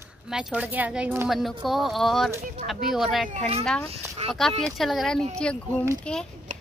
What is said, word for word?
मैं छोड़ के आ गई हूँ मन्नू को और अभी हो रहा है ठंडा और काफ़ी अच्छा लग रहा है नीचे घूम के।